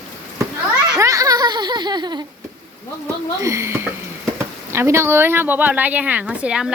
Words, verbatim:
ลงลงลงเอาพี่น้องเอ้ยห้ามบอกว่าลายยายห่างเขาเสียดำ